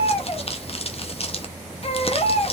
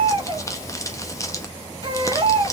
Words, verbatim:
(no speech)